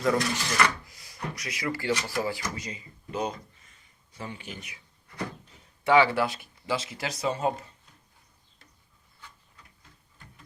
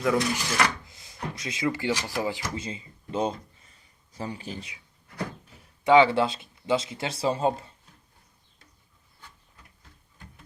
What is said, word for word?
Zarobiście. Muszę śrubki dopasować później do zamknięć. Tak, daszki, daszki też są, hop.